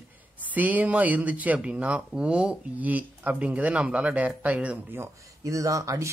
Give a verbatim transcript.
சேமா இருந்துச்சு அப்படின்னா ஓஏ அப்படிங்கறத நம்மளால டைரக்டா எழுத முடியும். இதுதான் அடிஷன்